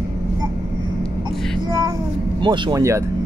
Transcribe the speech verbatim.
Most mondjad!